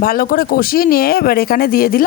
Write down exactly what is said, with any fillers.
ভালো করে কষিয়ে নিয়ে এবার এখানে দিয়ে দিলাম